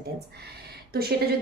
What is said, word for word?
তো সেটা যদি